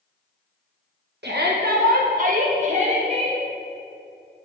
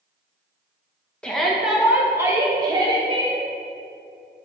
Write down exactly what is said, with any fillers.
ten dollars? Are you kidding me?